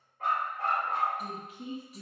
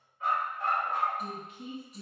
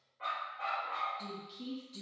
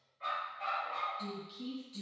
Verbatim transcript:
Did Keith do